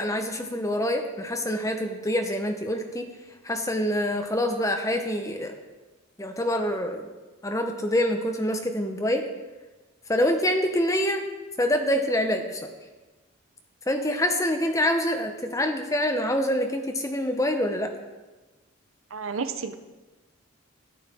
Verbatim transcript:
انا عايزه اشوف اللي ورايا. انا حاسه ان حياتي بتضيع زي ما انتي قلتي، حاسه ان خلاص بقى حياتي يعتبر قربت تضيع من كتر مسكه الموبايل. فلو انتي عندك النيه فده بدايه العلاج بصراحه. فانتي حاسه انك انتي عاوزه تتعالجي فعلا وعاوزه انك انتي تسيبي الموبايل ولا لا؟ انا نفسي